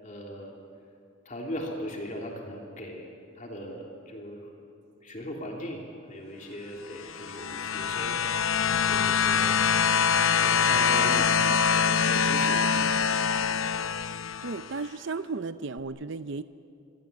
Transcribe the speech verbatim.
呃，它越好的学校，它可能给它的就学术环境，还有一些给就是学生。对，但是相同的点，我觉得也